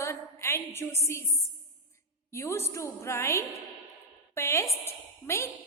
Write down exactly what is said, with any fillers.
and juices used to grind, paste, make